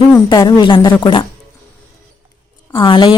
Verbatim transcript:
ఉంటారు వీళ్ళందరూ కూడా. ఆలయం